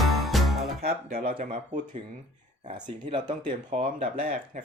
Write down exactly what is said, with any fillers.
เอาละครับเดี๋ยวเราจะมาพูดถึงสิ่งที่เราต้องเตรียมพร้อมดับแรกนะ